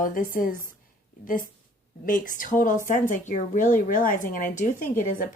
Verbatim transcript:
This is, this makes total sense. Like, you're really realizing, and I do think it is a